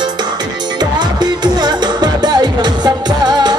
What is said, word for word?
Tapi dua badai yang sampai